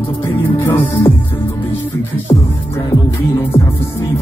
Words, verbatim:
Opinion counts, Nintendo bitch, think it's slow. Grind all V, no time for sleep.